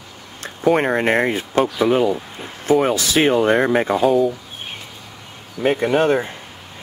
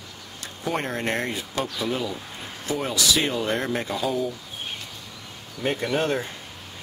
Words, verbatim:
pointer in there. You just poke the little foil seal there, make a hole, make another